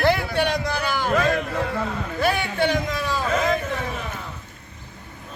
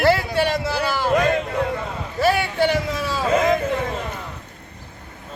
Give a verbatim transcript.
Jai Telangana, Jai Telangana.